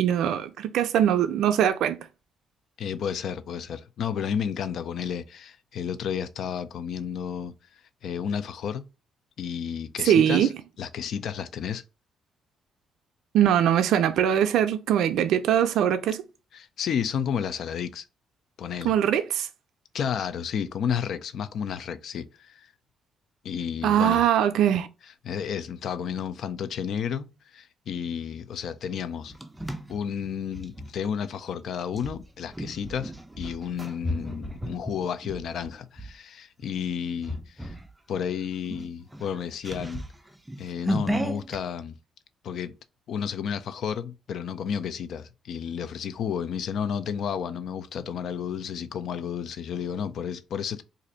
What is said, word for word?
Y no, creo que hasta no, no se da cuenta. Eh, puede ser, puede ser. No, pero a mí me encanta ponerle. El otro día estaba comiendo eh, un alfajor y quesitas. Sí, Las quesitas las tenés. no, no me suena, pero debe ser como de galletas sabor a queso, Sí, son como las Saladix. como el Ponele. Ritz. Claro, sí, como unas Rex, más como unas Rex, sí. Y bueno, Ah, ok. eh, es- estaba comiendo un fantoche negro y, o sea, teníamos un, teníamos un alfajor cada uno, las quesitas y un, un jugo bajío de naranja. Y por ahí, bueno, me decían, eh, no, no me Ve. gusta, porque uno se comió un alfajor, pero no comió quesitas. Y le ofrecí jugo y me dice, no, no tengo agua, no me gusta tomar algo dulce si como algo dulce. Y yo le digo, no, por, es- por eso